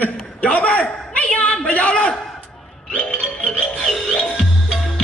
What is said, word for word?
ยอมไหมไม่ยอมไม่ยอมเลย